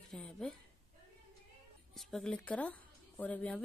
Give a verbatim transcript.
देख रहे हैं। यहाँ पे इस पर क्लिक करा और अब यहाँ पे